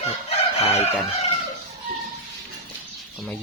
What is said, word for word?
ทายกัน